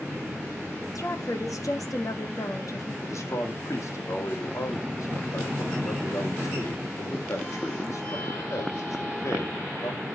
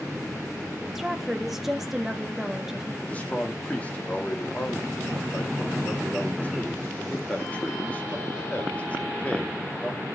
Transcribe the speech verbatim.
Stratford is just another village. The strong priest had already armed himself by pointing out the young trees, that trees, like the heavens, should bear nothing.